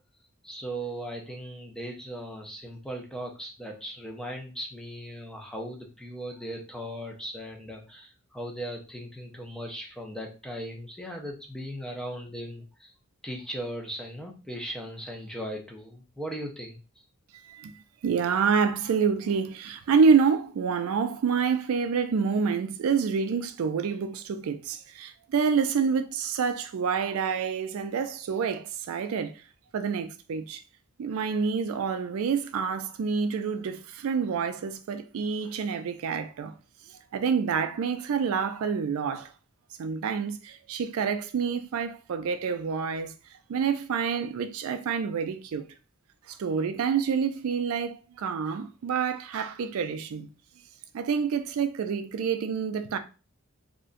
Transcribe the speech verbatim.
So I think there's uh, simple talks that reminds me uh, how the pure their thoughts and uh, how they are thinking too much from that times. Yeah, that's being around them, teachers, and you know, patience and joy too. What do you think? Yeah, absolutely. And you know, one of my favorite moments is reading storybooks to kids. They listen with such wide eyes and they're so excited for the next page. My niece always asks me to do different voices for each and every character. I think that makes her laugh a lot. Sometimes she corrects me if I forget a voice, when I find which I find very cute. Story times really feel like calm but happy tradition. I think it's like recreating the time